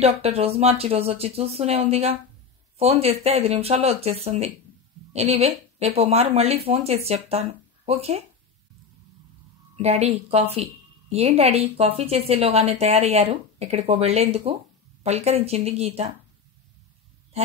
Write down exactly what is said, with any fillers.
Doctor రోజు మార్చి రోజు వచ్చి చూస్తూనే ఉందిగా. ఫోన్ చేస్తే ఐదు నిమిషాల్లో వచ్చేస్తుంది. ఎనీవే రేపో మారు మళ్ళీ ఫోన్ చేసి చెప్తాను, ఓకే? Daddy coffee. ఏం డాడీ కాఫీ చేసేలోగానే తయారయ్యారు? ఎక్కడికో వెళ్లేందుకు? పలకరించింది గీత.